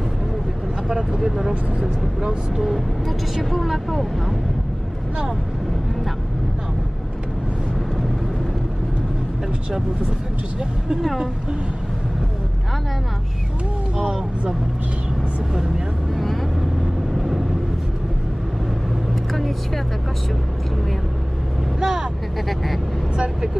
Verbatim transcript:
Mówię, ten aparat od jednorożców jest po prostu... Znaczy się pół na pół, no. No. No. No. Tak już trzeba było to zakończyć, nie? No. Ale masz. O, zobacz. Super, nie? Mhm. Koniec świata, kościół filmujemy. No. Cerkwi